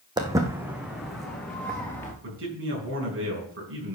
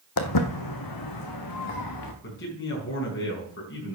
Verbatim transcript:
But give me a horn of ale for even